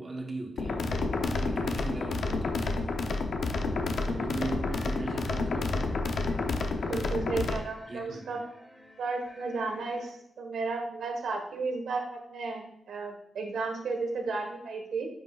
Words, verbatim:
वो अलग ही होती है। बिल्कुल सही कह रहा हूँ, ये मतलब तो उसका है। फर्स्ट में जाना है इस तो मेरा मैं चाहती हूँ इस बार मैं अपने एग्जाम्स की वजह से जा नहीं पाई थी।